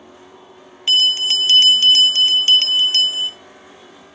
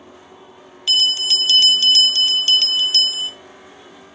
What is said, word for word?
(no speech)